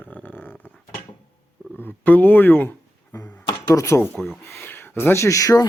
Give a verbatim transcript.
пилою, торцовкою. Значить, що